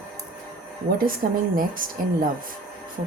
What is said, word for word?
What is coming next in love for